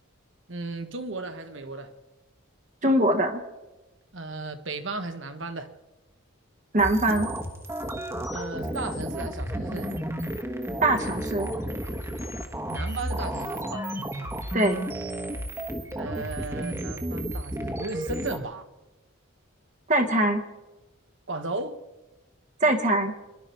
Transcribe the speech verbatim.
嗯，中国的还是美国的？中国的，呃，北方还是南方的？南方，呃，是大城市还是小城市？大城市，南方的大城市是吧？对，呃，南方大城市不会是深圳吧？再猜，广州？再猜，